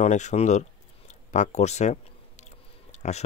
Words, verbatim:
অনেক সুন্দর পাক করছে।